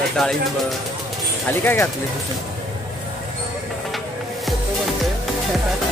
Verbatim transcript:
डाळिंब खाली काय घातले